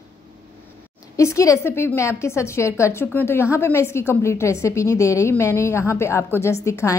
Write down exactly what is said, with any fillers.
इसकी रेसिपी मैं आपके साथ शेयर कर चुकी हूँ, तो यहाँ पे मैं इसकी कंप्लीट रेसिपी नहीं दे रही, मैंने यहाँ पे आपको जस्ट दिखाया